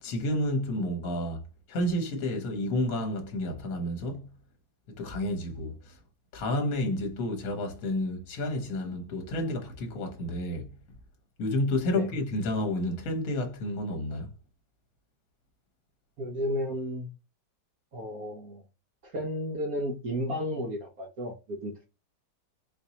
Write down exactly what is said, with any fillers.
지금은 좀 뭔가 현실 시대에서 이공간 같은 게 나타나면서 또 강해지고, 다음에 이제 또 제가 봤을 때는 시간이 지나면 또 트렌드가 바뀔 것 같은데, 요즘 또 네. 새롭게 등장하고 있는 트렌드 같은 건 없나요? 요즘은 어, 트렌드는 인방물이라고 하죠. 요즘